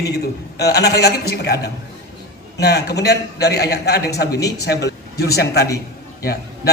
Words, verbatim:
Ini gitu. Uh, anak laki-laki pasti pakai Adam. Nah, kemudian dari ayat A dengan Sabini saya beli jurus yang tadi, ya. Dan